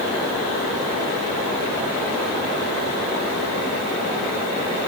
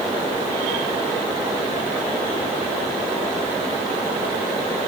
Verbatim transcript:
(no speech)